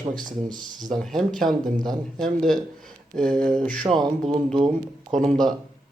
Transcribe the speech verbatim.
paylaşmak istedim sizden. Hem kendimden hem de e, şu an bulunduğum konumda